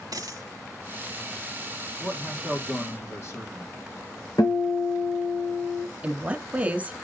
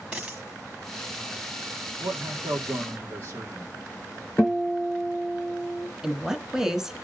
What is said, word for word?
What hast thou done unto thy servant? In what ways